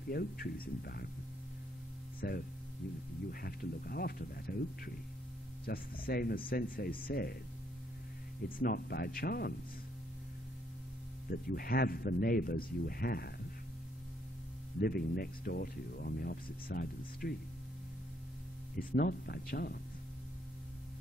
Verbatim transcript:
The oak tree's in Bowden. So you, you have to look after that oak tree. Just the same as Sensei said, it's not by chance that you have the neighbors you have living next door to you on the opposite side of the street. It's not by chance.